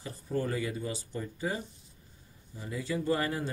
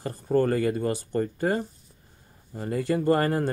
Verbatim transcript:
qirq prolarga deb yozib qo'yibdi. Lekin bu aynan